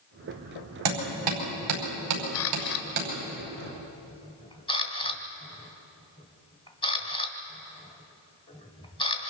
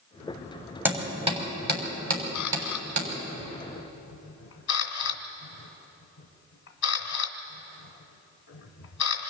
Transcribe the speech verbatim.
(no speech)